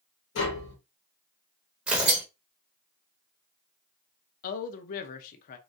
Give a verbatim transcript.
Oh, the river, she cried.